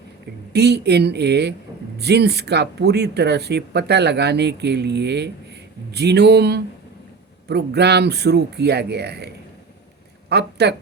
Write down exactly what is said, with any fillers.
DNA jeans का पूरी तरह से पता लगाने के लिए जीनोम प्रोग्राम शुरू किया गया है। अब तक